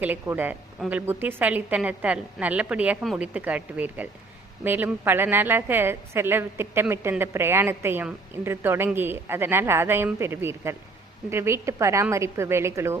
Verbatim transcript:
களை கூட உங்கள் புத்திசாலித்தனத்தால் நல்லபடியாக முடித்து காட்டுவீர்கள். மேலும் பல நாளாக செல்ல திட்டமிட்டிருந்த பிரயாணத்தையும் இன்று தொடங்கி அதனால் ஆதாயம் பெறுவீர்கள். இன்று வீட்டு பராமரிப்பு வேலைகளோ